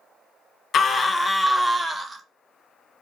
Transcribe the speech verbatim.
(no speech)